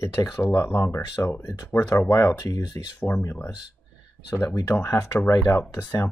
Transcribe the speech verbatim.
it takes a lot longer. So it's worth our while to use these formulas so that we don't have to write out the sample